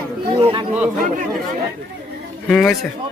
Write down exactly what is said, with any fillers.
হুম হয়েছে।